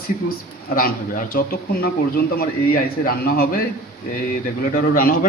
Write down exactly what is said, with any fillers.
সিকুস run হবে। আর যতক্ষণ না পর্যন্ত আমার এই আইসে রান্না হবে, এই রেগুলেটরও রান হবে